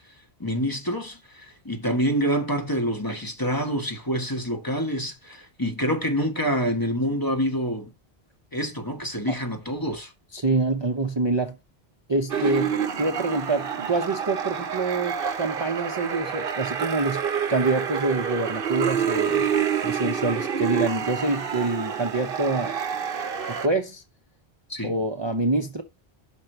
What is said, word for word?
ministros y también gran parte de los magistrados y jueces locales. Y creo que nunca en el mundo ha habido esto, ¿no? Que se elijan a todos. Sí, algo similar. Este, te voy a preguntar, ¿tú has visto, por ejemplo, campañas de ellos, así como los candidatos de gobernaturas o presidenciales, que digan, yo soy el candidato a, a juez sí. o a ministro,